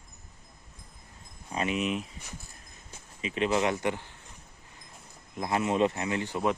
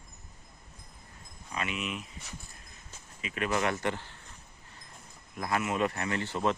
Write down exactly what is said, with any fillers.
आणि इकडे बघाल तर लहान मुलं फॅमिलीसोबत